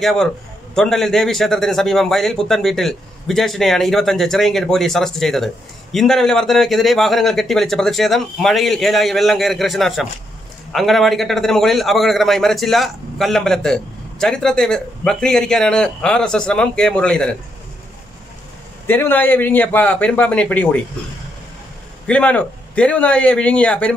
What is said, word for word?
തൊണ്ടലിൽ ദേവീക്ഷേത്രത്തിന് സമീപം വയലിൽ പുത്തൻ വീട്ടിൽ വിജേഷിനെയാണ് ഇരുപത്തഞ്ച് ചിറയൻകീഴ് പോലീസ് അറസ്റ്റ് ചെയ്തത്. ഇന്ധനവില വർധനയ്ക്കെതിരെ വാഹനങ്ങൾ കെട്ടിവലിച്ച പ്രതിഷേധം, മഴയിൽ ഏലായി വെള്ളം കയറി കൃഷിനാശം. അങ്കണവാടി കെട്ടിടത്തിന് മുകളിൽ അപകടകരമായി മരച്ചില്ല കല്ലമ്പലത്ത്. ചരിത്രത്തെ വക്രീകരിക്കാനാണ് ആർ എസ് എസ് ശ്രമം. കെ മുരളീധരൻ. തെരുവുനായയെ വിഴുങ്ങിയ പെരുമ്പാമ്പിനെ പിടികൂടി. കിളിമാനൂർ തെരുവുനായയെ വിഴുങ്ങിയ